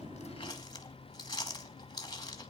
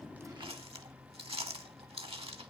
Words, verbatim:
(no speech)